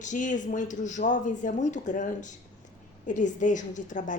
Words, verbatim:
O romantismo entre os jovens é muito grande. Eles deixam de trabalhar